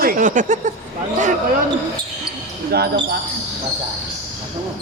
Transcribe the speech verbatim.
Paano ko yun? Sigado pa? Basta.